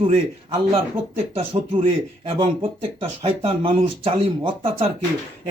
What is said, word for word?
শত্রুরে, আল্লাহর প্রত্যেকটা শত্রুরে এবং প্রত্যেকটা শয়তান মানুষ, জালিম, অত্যাচারকে